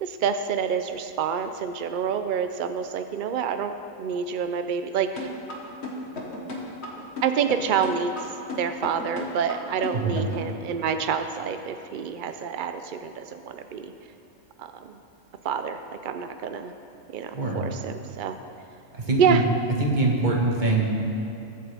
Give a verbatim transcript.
disgusted at his response in general, where it's almost like, "You know what? I don't need you and my baby." Like, I think a child needs their father, but I don't need him in my child's life if he has that attitude and doesn't want to be um, a father. Like, I'm not gonna, you know, Or force him. So, I think the yeah. I think the important thing